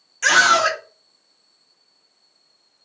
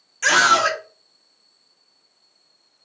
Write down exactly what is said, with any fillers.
Oh